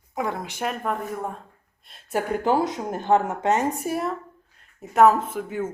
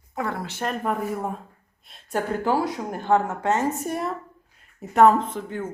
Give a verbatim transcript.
вермишель варила. Це при тому, що в них гарна пенсія. І там собі